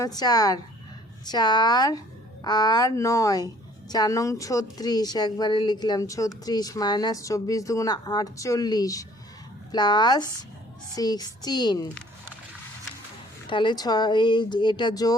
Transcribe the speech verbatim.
চার চার আর নয় চার নং ছত্রিশ একবারে লিখলাম ছত্রিশ মাইনাস চব্বিশ দুগুণা আটচল্লিশ প্লাস সিক্সটিন তাহলে ছয় এটা যোগ